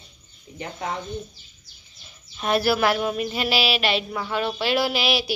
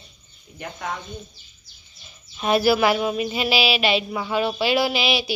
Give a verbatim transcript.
હા જો મારી મમ્મી છે ને ડાયટમાં હળો પડ્યો ને